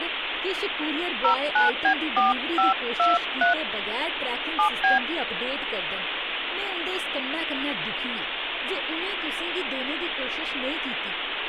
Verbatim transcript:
किश courier boy item दी delivery दी कोशश कीते बगैर ट्रैकिंग सिस्टम गी अपडेट करदे न। में उं'दे इस कम्मै कन्नै दुखी आं जे उ'नें तुसें गी देने दी कोशश नेईं कीती।